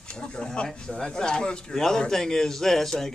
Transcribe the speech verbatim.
Okay, all right, so that's, that's that. The other thing is this. I